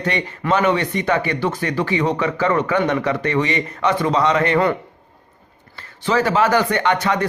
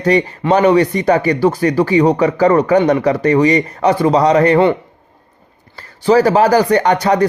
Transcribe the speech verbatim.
थे, मानो वे सीता के दुख से दुखी होकर करुण क्रंदन करते हुए अश्रु बहा रहे हों। श्वेत बादल से आच्छादित